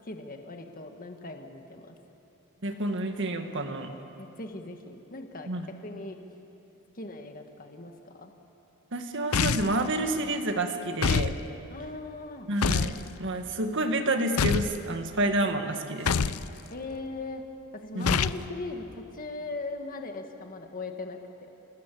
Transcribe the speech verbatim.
きで割と何回も見てます。え、今度見てみようかな。え、ぜひぜひ。なんか逆に好きな映画とかありますか？私はそうです。マーベルシリーズが好きで、あはい、まあすっごいベタですけど、あのスパイダーマンが好きです。えー、私マーベルシリーズ途中までしかまだ終えてなくて。